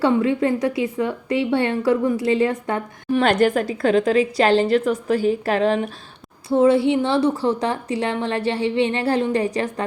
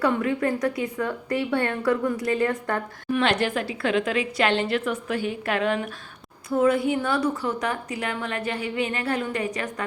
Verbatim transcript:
कमरेपर्यंत केस ते भयंकर गुंतलेले असतात. माझ्यासाठी खरं तर एक चॅलेंजच असतं हे, कारण थोडंही न दुखवता तिला मला जे आहे वेण्या घालून द्यायच्या असतात.